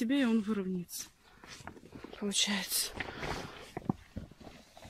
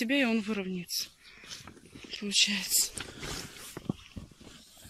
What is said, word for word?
тебе, и он выровняется. Получается.